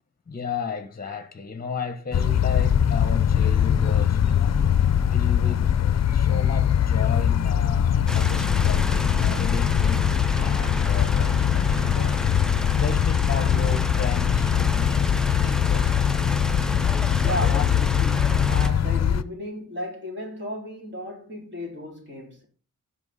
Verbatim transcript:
Yeah, exactly. You know, I felt like our childhood was, you know, filled with so much joy in uh, opportunities like, you know, reading books and uh, playing with our friends, Yeah, absolutely. And the evening, like even though we not we play those games,